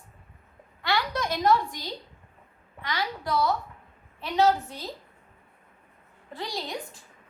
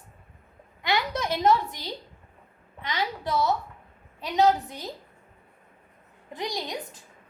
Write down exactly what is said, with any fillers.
and the energy and the energy released